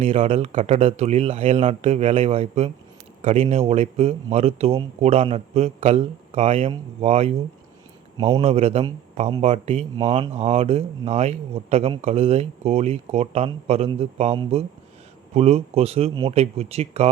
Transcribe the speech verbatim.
நீராடல், கட்டடத் தொழில், அயல்நாட்டு வேலைவாய்ப்பு, கடின உழைப்பு, மருத்துவம், கூடா நட்பு, கல், காயம், வாயு, மௌன விரதம், பாம்பாட்டி, மான், ஆடு, நாய், ஒட்டகம், கழுதை, கோழி, கோட்டான், பருந்து, பாம்பு, புழு, கொசு, மூட்டைப்பூச்சி, கா